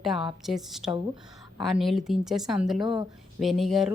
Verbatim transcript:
of చేసి stove ఆ నీళ్ళు దించేసి అందులో వెనిగరు